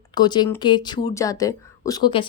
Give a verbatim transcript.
coaching के छूट जाते हैं उसको कैसे